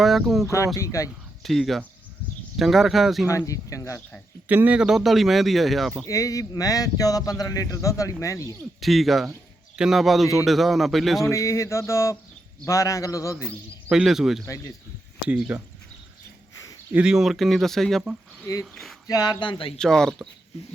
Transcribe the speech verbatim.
ਆਇਆ ਕੋ ਕ੍ਰਾਸ? ਠੀਕ ਆ ਜੀ। ਠੀਕ ਆ, ਚੰਗਾ ਰਖਾਇਆ ਸੀ? ਹਾਂਜੀ ਚੰਗਾ ਰਖਾਇਆ। ਕਿੰਨੇ ਕ ਦੁੱਧ ਵਾਲੀ ਮੈਂ ਦੀ ਆ ਇਹ ਆਪ? ਇਹ ਜੀ ਮੈਂ ਚੌਦਾਂ ਪੰਦਰਾਂ ਲੀਟਰ ਦੁੱਧ ਵਾਲੀ ਮੈਂ ਦੀ ਹੈ। ਠੀਕ ਆ, ਕਿੰਨਾ ਪਾ ਦੂ ਤੁਹਾਡੇ ਹਿਸਾਬ ਨਾਲ ਪਹਿਲੇ ਸੂਏ? ਹੁਣ ਇਹ ਦੁੱਧ ਬਾਰਾਂ ਕਿਲੋ ਦੁੱਧ ਦੇ ਦੂਗੀ ਪਹਿਲੇ ਸੂਏ ਚ। ਪਹਿਲੇ ਸੂਏ। ਠੀਕ ਆ, ਇਹਦੀ ਉਮਰ ਕਿੰਨੀ ਦੱਸਿਆ ਜੀ ਆਪਾਂ? ਇਹ ਚਾਰ ਦੰਦ ਆ ਜੀ। ਚਾਰ